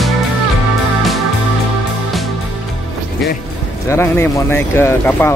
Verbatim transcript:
Oke, sekarang nih mau naik ke kapal.